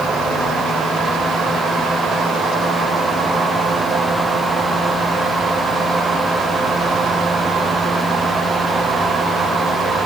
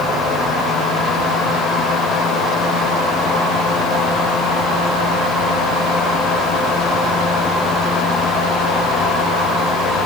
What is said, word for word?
(no speech)